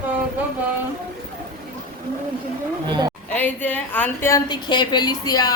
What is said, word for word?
এই যে আনতে আনতে খেয়ে ফেলিছি